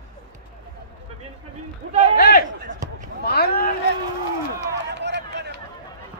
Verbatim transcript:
Mann!